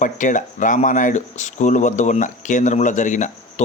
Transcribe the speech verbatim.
పట్టెడ Ramanaidu school వద్ద ఉన్న కేంద్రంలో జరిగిన